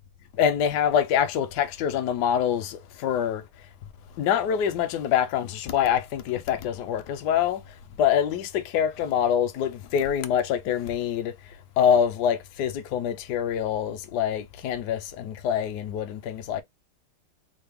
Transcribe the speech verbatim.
And they have, like, the actual textures on the models for not really as much in the backgrounds, which is why I think the effect doesn't work as well. But at least the character models look very much like they're made of, like, physical materials like canvas and clay and wood and things like that.